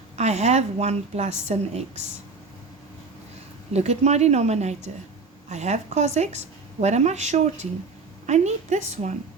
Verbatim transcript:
I have one plus sin x. Look at my denominator. I have cos x. What am I shorting? I need this one.